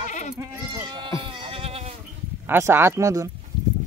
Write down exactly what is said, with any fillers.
असं आतमधून